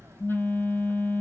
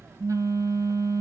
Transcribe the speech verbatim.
(no speech)